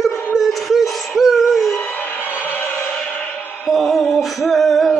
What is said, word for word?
maîtresse. Enfin.